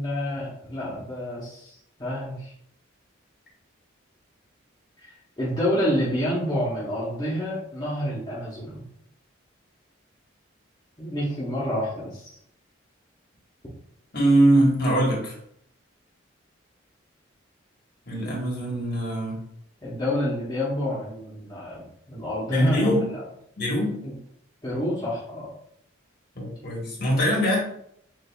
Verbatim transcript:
لا لا ده سهل. الدولة اللي بينبع من أرضها نهر الأمازون. ليك مرة واحدة بس. امم هقول لك الامازون. آه، الدولة اللي بينبع من من أرضها نهر بيرو. الأمازون. بيرو. بيرو صح اه. طب كويس، ما هو تقريبا